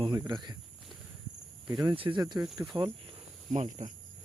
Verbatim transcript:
ভূমিক রাখে। Vitamin C জাতীয় একটি ফল মালটা।